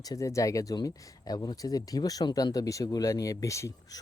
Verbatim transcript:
হচ্ছে যে জায়গা জমি এবং হচ্ছে যে ডিভোর্স সংক্রান্ত বিষয়গুলো নিয়ে বেশি